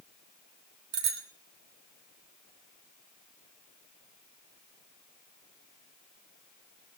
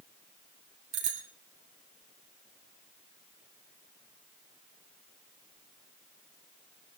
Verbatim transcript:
(no speech)